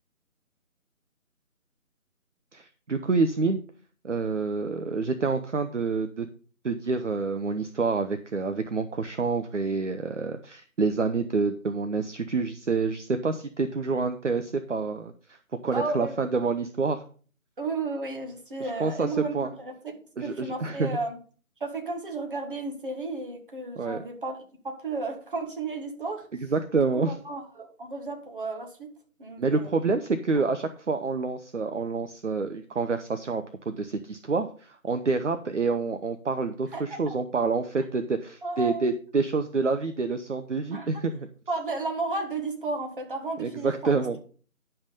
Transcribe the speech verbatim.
Du coup, Yasmine, euh, j'étais en train de, de te dire euh, mon histoire avec, euh, avec mon cochanvre et euh, les années de, de mon institut. Je sais, je sais pas si tu es toujours intéressé par, pour connaître Oh la oui, fin de mon histoire. oui, oui, oui, je suis Je pense euh, à ce énormément point. intéressée parce que Je- tu je- m'as fait, euh, tu as fait comme si je regardais une série et que Ouais, j'avais pas, j'ai pas pu euh, continuer l'histoire. Du coup, exactement. maintenant, euh, on revient pour euh, la suite. Mais le Mais euh, problème, c'est que à chaque fois on lance, on lance euh, une conversation à propos de cette histoire, on dérape et on, on parle d'autre chose. On parle en fait de- de- des des- ouais, des choses de la vie, des leçons de vie. ouais, la la morale de l'histoire, en fait, avant de finir par Exactement. l'histoire.